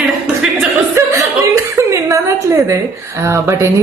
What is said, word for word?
నిన్నట్లేదే but any